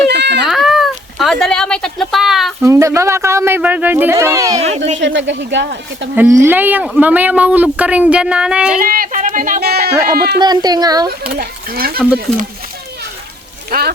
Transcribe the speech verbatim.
Oh, dali, oh, may tatlo pa. Baba ka, may burger dito. Ah, doon siya nagahiga. Kita mo. Hala, yung, mamaya mahulog ka rin dyan, nanay. Dali, para may maabutan. Abot mo ang tinga, oh. Wala. Abot mo. Ah.